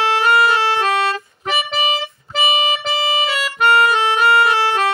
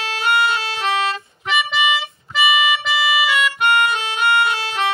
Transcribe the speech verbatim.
(no speech)